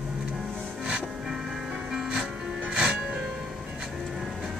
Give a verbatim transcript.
(no speech)